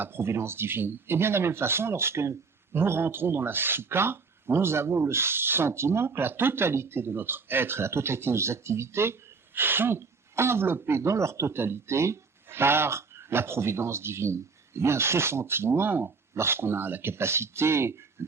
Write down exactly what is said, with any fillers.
la providence divine. Et bien de la même façon, lorsque nous rentrons dans la soukha, nous avons le sentiment que la totalité de notre être et la totalité de nos activités sont enveloppées dans leur totalité par la providence divine. Eh bien, ce sentiment, lorsqu'on a la capacité